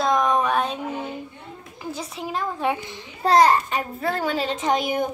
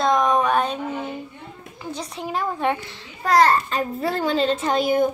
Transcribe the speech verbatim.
So I'm just hanging out with her. But I really wanted to tell you